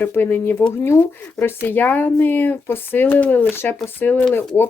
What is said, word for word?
припиненні вогню росіяни посилили, лише посилили обстріл